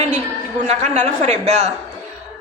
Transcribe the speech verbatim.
yang digunakan dalam variabel.